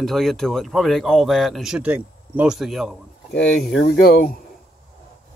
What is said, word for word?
until you get to it. It'll probably take all that, and it should take most of the yellow one. Okay, here we go.